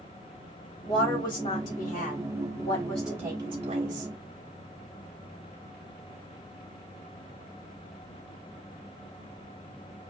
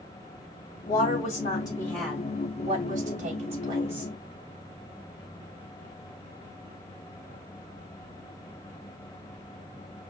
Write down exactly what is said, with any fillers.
Water was not to be had. What was to take its place?